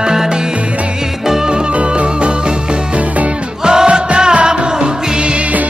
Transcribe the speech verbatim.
diriku.